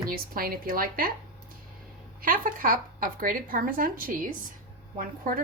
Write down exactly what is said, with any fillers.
You can use plain if you like that. Half a cup of grated Parmesan cheese, one quarter